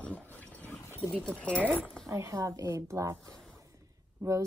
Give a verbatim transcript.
To be prepared, I have a black rose